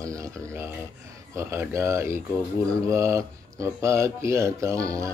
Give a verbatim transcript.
wa hada'iqa gulba wa fakihatan wa